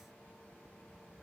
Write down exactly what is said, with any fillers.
(no speech)